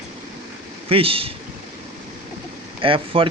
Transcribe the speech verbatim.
fish. F for